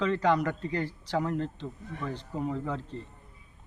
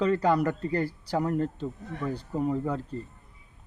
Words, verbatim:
তবে আমরা থেকে সামান্য একটু বয়স কম হইব আর কি।